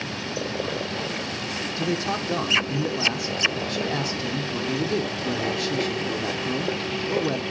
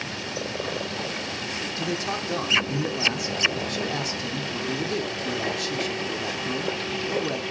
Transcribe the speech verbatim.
So they talked on, and at last she asked him what he would do, whether she should go back home, or whether